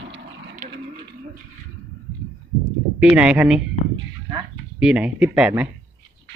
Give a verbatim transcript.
ปีไหนคันนี้ฮะปีไหนสิบแปดไหม